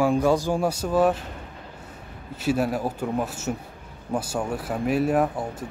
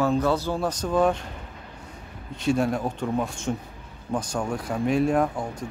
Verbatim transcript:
Manqal zonası var. iki dənə oturmaq üçün masalı kamelya, altı